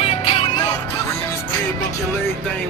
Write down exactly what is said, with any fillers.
Bring this crib and kill everything.